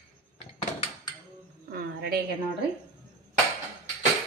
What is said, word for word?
ಹಾಂ ರೆಡಿ ಆಗ್ಯದ ನೋಡ್ರಿ.